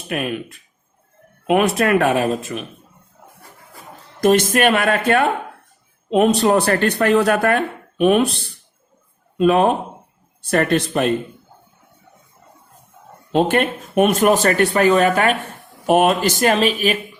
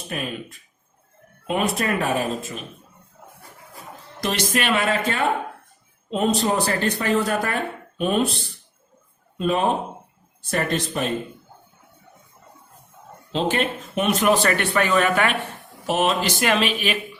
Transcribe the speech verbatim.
Constant constant आ रहा है बच्चों। तो इससे हमारा क्या ओम्स लॉ सेटिस्फाई हो जाता है, Ohm's law satisfy. Okay, Ohm's law satisfy हो जाता है। और इससे हमें एक